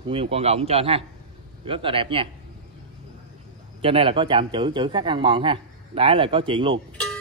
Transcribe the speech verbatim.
Nguyên con gọng trên ha, rất là đẹp nha. Trên đây là có chạm chữ chữ khắc ăn mòn ha, đáy là có chuyện luôn.